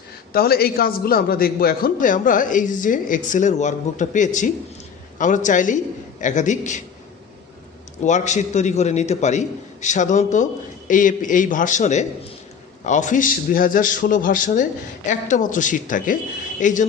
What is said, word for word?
তাহলে এই কাজগুলো আমরা দেখব এখন। আমরা এই যে এক্সেলের ওয়ার্কবুকটা পেয়েছি, আমরা চাইলেই একাধিক ওয়ার্কশিট তৈরি করে নিতে পারি। সাধারণত এই এই ভার্সনে অফিস দুই হাজার ষোলো ভার্সনে একটা মাত্র শিট থাকে, এই জন্য